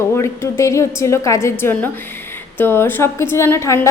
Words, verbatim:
ওর একটু দেরি হচ্ছিলো কাজের জন্য, তো সব কিছু যেন ঠান্ডা